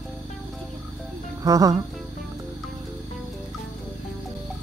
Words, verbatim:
Ha ha.